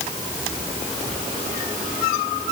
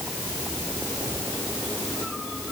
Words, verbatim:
(no speech)